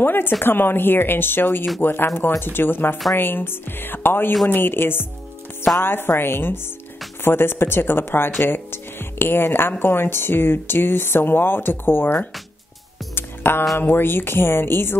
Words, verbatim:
I wanted to come on here and show you what I'm going to do with my frames. All you will need is five frames for this particular project, and I'm going to do some wall decor um, where you can easily